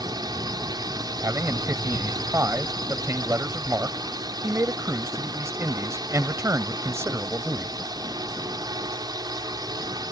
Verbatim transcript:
Having in fifteen eighty-five obtained letters of marque, he made a cruise to the East Indies and returned with considerable booty.